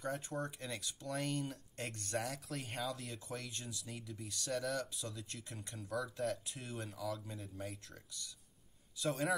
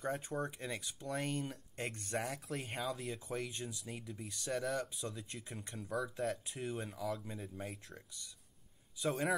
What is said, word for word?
Scratchwork and explain exactly how the equations need to be set up so that you can convert that to an augmented matrix. So in our